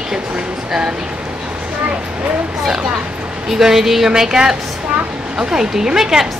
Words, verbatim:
Kids room's done. So, you gonna do your makeups? Yeah. Okay, do your makeups.